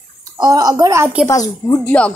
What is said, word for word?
और अगर आपके पास वुड लॉग